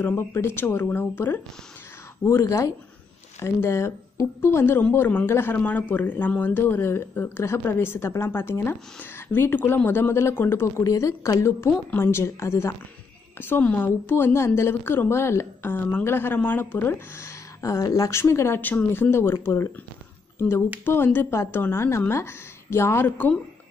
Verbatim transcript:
ரொம்ப பிடிச்ச ஒரு உணவுப் பொருள் ஊறுகாய். இந்த உப்பு வந்து ரொம்ப ஒரு மங்களகரமான பொருள். நம்ம வந்து ஒரு கிரகப்பிரவேசத்தப்பெல்லாம் பார்த்திங்கன்னா வீட்டுக்குள்ளே முத முதல்ல கொண்டு போகக்கூடியது கல்லுப்பும் மஞ்சள், அதுதான். ஸோ ம உப்பு வந்து அந்தளவுக்கு ரொம்ப மங்களகரமான பொருள், லக்ஷ்மி கடாட்சம் மிகுந்த ஒரு பொருள். இந்த உப்பை வந்து பார்த்தோன்னா நம்ம யாருக்கும்